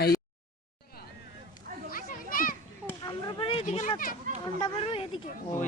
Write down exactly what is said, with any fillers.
আমরা বাড়ি এদিকে না, আমরা বাড়ি এদিকে।